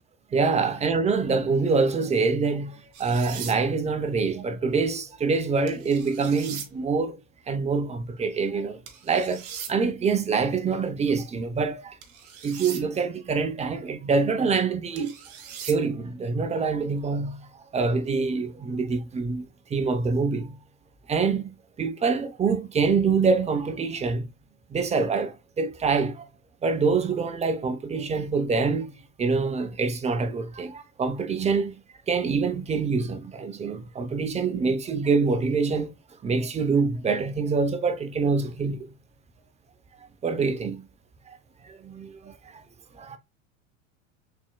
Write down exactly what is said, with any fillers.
Yeah, and you know the movie also says that uh, life is not a race, but today's today's world is becoming more and more competitive. You know, like uh, I mean, yes, life is not a race. You know, but if you look at the current time, it does not align with the theory. It does not align with the con- uh, with the with the mm, theme of the movie. And people who can do that competition, they survive, they thrive. But those who don't like competition, for them, you know, it's not a good thing. Competition can even kill you sometimes. You know, competition makes you give motivation, makes you do better things also, but it can also kill you. What do you think?